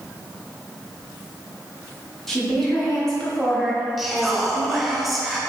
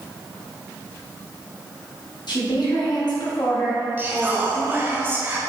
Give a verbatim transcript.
She beat her hands before her as